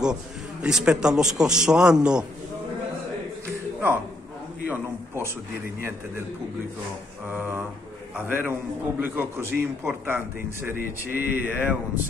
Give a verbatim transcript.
rispetto allo scorso anno? No, io non posso dire niente del pubblico. Uh, avere un pubblico così importante in Serie C è un